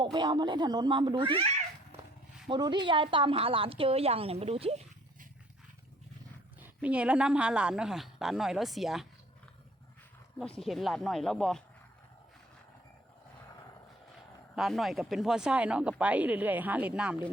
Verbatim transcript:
ไปเอามาเล่นถนนมามาดูที่มาดูที่ยายตามหาหลานเจอยังเนี่ยมาดูที่ไม่ไงแล้วน้ำหาหลานเนาะค่ะหลานหน่อยแล้วเสียเราสิเห็นหลานหน่อยแล้วบอหลานหน่อยกับเป็นพ่อชายเนาะกับไปเรื่อยๆหาเล่นน้ำเล่น